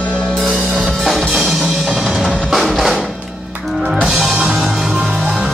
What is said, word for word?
(no speech)